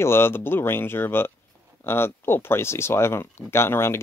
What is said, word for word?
the Blue Ranger, but uh, a little pricey, so I haven't gotten around to